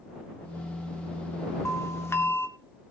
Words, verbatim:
(no speech)